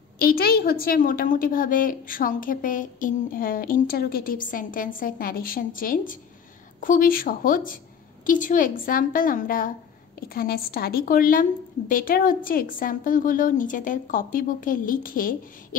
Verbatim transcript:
এটাই হচ্ছে মোটামুটিভাবে সংক্ষেপে ইন ইন্টারোগেটিভ সেন্টেন্সের ন্যারেশন চেঞ্জ। খুবই সহজ, কিছু এক্সাম্পল আমরা এখানে স্টাডি করলাম। বেটার হচ্ছে এক্সাম্পলগুলো নিজেদের কপি বুকে লিখে